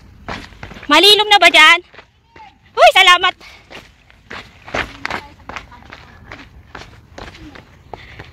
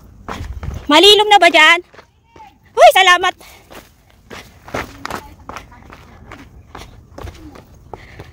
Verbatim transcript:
Malilom na ba dyan? Uy, salamat.